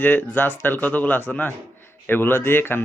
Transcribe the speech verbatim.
যে জাজ তেল কতগুলো আছে না, এগুলো দিয়ে খান।